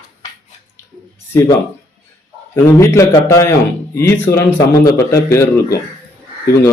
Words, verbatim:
சிவம். எங்க வீட்டுல கட்டாயம் ஈஸ்வரன் சம்பந்தப்பட்ட பேர் இருக்கும். இவங்க